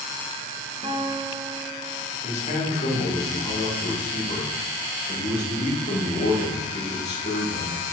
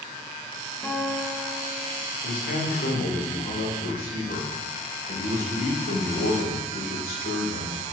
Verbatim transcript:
His hand trembled as he hung up the receiver, and he was relieved when the organ, which had stirred him,